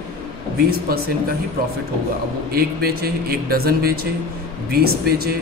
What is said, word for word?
बीस परसेंट का ही प्रॉफिट होगा। अब वो एक बेचे, एक डज़न बेचे, बीस बेचे,